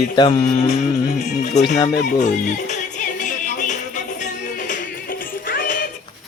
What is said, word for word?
तम कुछ ना मैं बोल